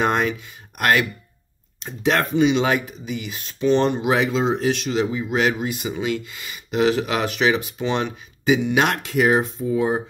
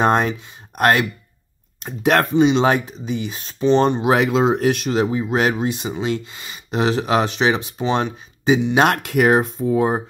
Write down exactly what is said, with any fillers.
nine. I definitely liked the Spawn regular issue that we read recently. The uh, straight up Spawn. Did not care for